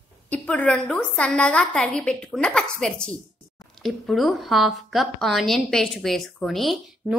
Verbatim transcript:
ఇప్పుడు రెండు సన్నగా తరిగి పెట్టుకున్న పచ్చిమిర్చి, ఇప్పుడు హాఫ్ కప్ ఆనియన్ పేస్ట్ వేసుకొని